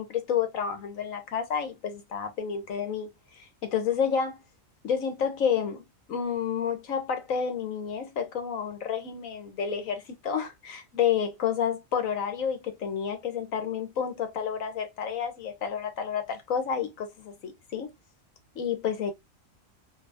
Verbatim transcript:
siempre estuvo trabajando en la casa y pues estaba pendiente de mí. Entonces ella, yo siento que mm, mucha parte de mi niñez fue como un régimen del ejército de cosas por horario y que tenía que sentarme en punto a tal hora a hacer tareas y de tal hora a tal hora tal cosa y cosas así, ¿sí? Y pues ella